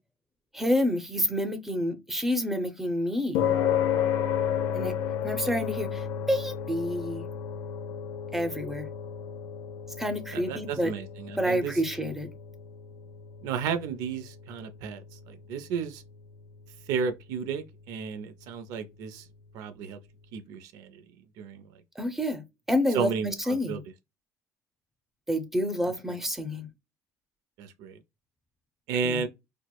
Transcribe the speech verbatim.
Him, he's mimicking she's mimicking me. And it and I'm starting to hear, "Baby," everywhere. It's kinda That that creepy, that's but amazing. I but I think this appreciate it. you know, having these kind of pets, like, this is therapeutic, and it sounds like this probably helps you keep your sanity during, like, Oh, yeah, and they so love many my singing. responsibilities. They do That's love my great. singing. That's great. Yeah. And